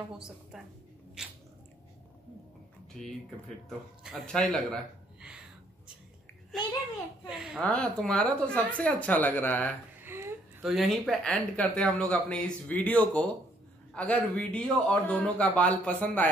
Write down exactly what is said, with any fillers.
हो सकता है। ठीक है फिर तो अच्छा ही लग रहा है। मेरा भी अच्छा है। हाँ तुम्हारा तो सबसे अच्छा लग रहा है। तो यहीं पे एंड करते हैं हम लोग अपने इस वीडियो को। अगर वीडियो और दोनों का बाल पसंद आया